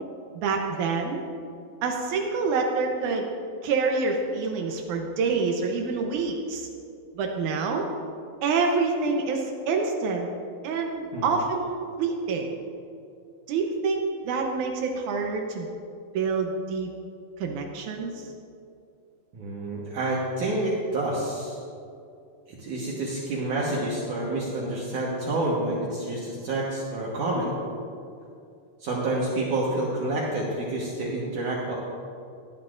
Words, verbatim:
Back then, a single letter could carry your feelings for days or even weeks. But now, everything is instant and Mhm. often fleeting. Do you think that makes it harder to build deep connections? Mm, I think it does. It's easy to skim messages or misunderstand tone when it's just a text or a comment. Sometimes people feel connected because they interact well,